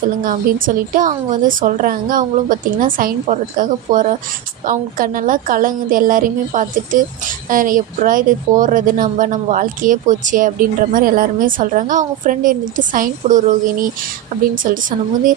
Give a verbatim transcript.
சொல்லுங்கள் அப்படின்னு சொல்லிவிட்டு அவங்க வந்து சொல்கிறாங்க. அவங்களும் பார்த்திங்கன்னா சைன் போடுறதுக்காக போகிற அவங்க கண்ணெல்லாம் கலங்குது. எல்லாரையுமே பார்த்துட்டு எப்படா இது போடுறது, நம்ம நம்ம வாழ்க்கையே போச்சு அப்படின்ற மாதிரி எல்லாருமே சொல்கிறாங்க. அவங்க ஃப்ரெண்டு இருந்துட்டு சைன் போடு ரோகிணி அப்படின்னு சொல்லிட்டு சொன்னபோது